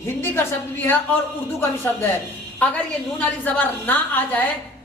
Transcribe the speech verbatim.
हिंदी का शब्द भी है और उर्दू का भी शब्द है। अगर ये नून अलिफ ज़बर ना आ जाए